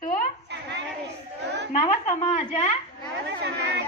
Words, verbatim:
నవ సమాజ